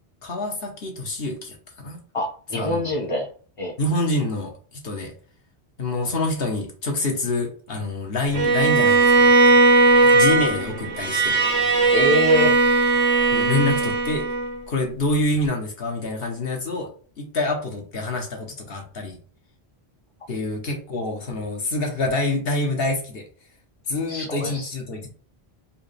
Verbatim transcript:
川崎俊之やったかなあ、日本さん。人で。え、日本人の人で、でもその人に直接、あの、ライン、ラインじゃないんですけど、Gmail で送ったりして、ええ連絡取って、これどういう意味なんですかみたいな感じのやつを、一回アポ取って話したこととかあったりっていう、結構、その、数学がだい、だいぶ大好きで、ずーっと一日ーすごいっす。中解いて、